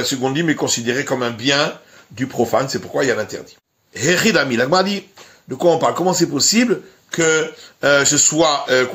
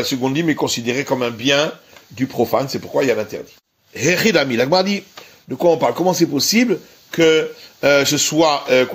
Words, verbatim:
La seconde dîme est considérée comme un bien du profane, c'est pourquoi il y a l'interdit. Hechidami, l'Agma dit, de quoi on parle? Comment c'est possible que euh, je sois euh,